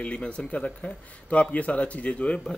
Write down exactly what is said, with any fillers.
mention कर रखा है, तो आप ये सारा चीजें जो है भर